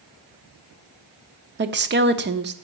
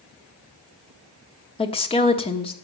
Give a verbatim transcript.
Like skeletons,